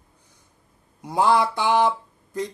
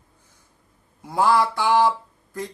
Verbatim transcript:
माता